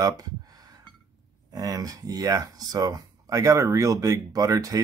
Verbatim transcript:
up. And yeah, so I got a real big butter taste.